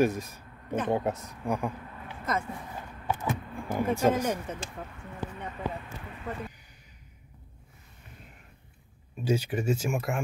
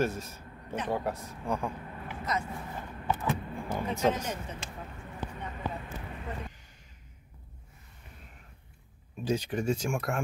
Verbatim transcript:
Zis, pentru acasă. Aha. Casnic. Încălcare lentă, de fapt, neapărat. Deci, credeți-mă că am